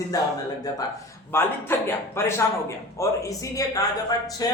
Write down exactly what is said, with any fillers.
जिंदा होने लग जाता, बालिग थक गया, परेशान हो गया। और इसीलिए कहा जाता है छह